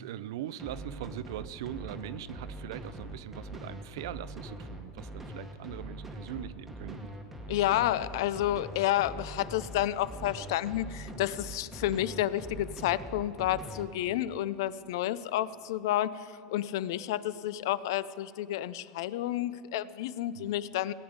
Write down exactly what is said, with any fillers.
Loslassen von Situationen oder Menschen hat vielleicht auch so ein bisschen was mit einem Verlassen zu tun, was dann vielleicht andere Menschen persönlich nehmen können. Ja, also er hat es dann auch verstanden, dass es für mich der richtige Zeitpunkt war zu gehen und was Neues aufzubauen. Und für mich hat es sich auch als richtige Entscheidung erwiesen, die mich dann